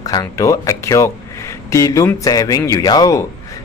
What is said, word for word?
khang to a kyok ti lum che wing yu yao